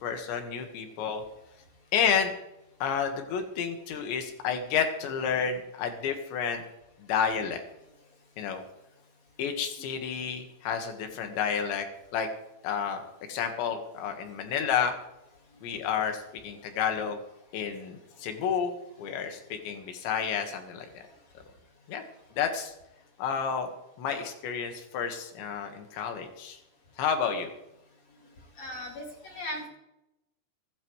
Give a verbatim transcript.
person, new people, and uh, the good thing too is I get to learn a different dialect. You know, each city has a different dialect. Like uh, example, uh, in Manila, we are speaking Tagalog. In Cebu, we are speaking Bisaya, something like that. So yeah, that's uh, my experience first uh, in college. How about you? Uh, basically, I'm